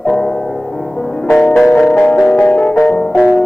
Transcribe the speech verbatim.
(no speech)